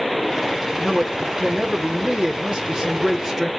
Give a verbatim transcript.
You know what? Can never be me. It must be some great strength.